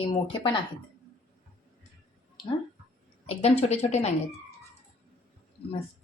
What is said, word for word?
मोठे पण आहेत हां, एकदम छोटे छोटे नाही आहेत. मस्त.